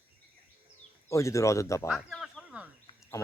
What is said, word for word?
ওই যে তোর অযোধ্যা পাহাড়।